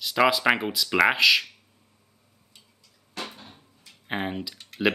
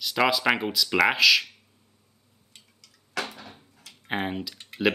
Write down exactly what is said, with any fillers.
Star Spangled Splash, and